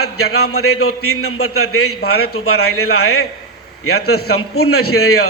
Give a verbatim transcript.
जगामध्ये जो तीन नंबरचा देश भारत उभा राहिलेला आहे याचं संपूर्ण श्रेय